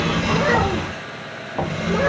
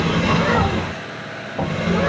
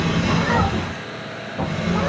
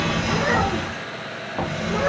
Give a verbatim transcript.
(no speech)